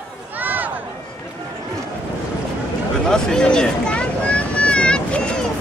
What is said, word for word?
Вы нас или нет?